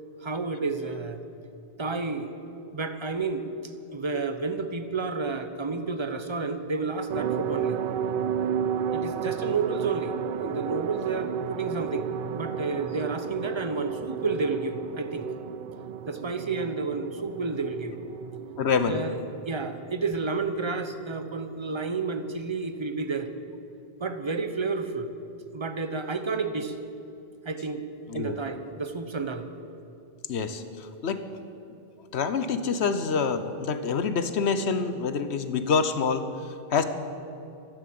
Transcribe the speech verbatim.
how it is uh, Thai. But I mean, where- when the people are uh, coming to the restaurant, they will ask that food only. It is just a noodles only. In the noodles, they are putting something, but uh, they are asking that, and one soup will they will give. I think the spicy and one soup will they will give. Ramen. Uh, yeah, it is lemongrass, uh, one lime and chili. It will be there, but very flavorful. But uh, the iconic dish, I think, in the Thai, the soups and all. Yes, like travel teaches us uh, that every destination, whether it is big or small, has